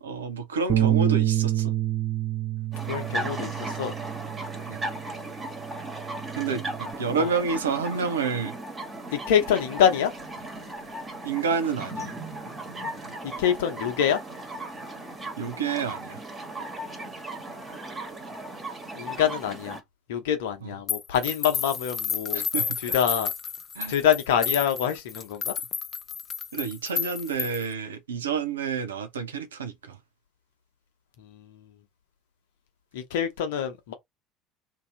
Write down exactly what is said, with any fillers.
어 뭐 그런 경우도 있었어. 그런 경우도 있었어. 근데 여러 명이서 한 명을 이 캐릭터는 인간이야? 인간은 아니야. 이 캐릭터는 요괴야? 요괴 아니야. 인간은 아니야. 요괴도 아니야. 뭐 반인반마면 뭐 둘 다 둘 다니까 아니라고 할 수 있는 건가? 일단 이천 년대 이전에 나왔던 캐릭터니까. 음, 이 캐릭터는 마,